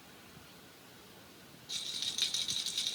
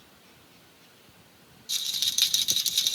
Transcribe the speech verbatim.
(no speech)